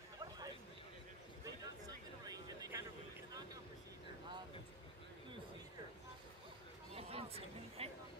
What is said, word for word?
They got second range and they had a root canal procedure. Um, procedure.